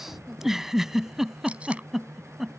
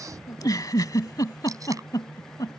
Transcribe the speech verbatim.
(no speech)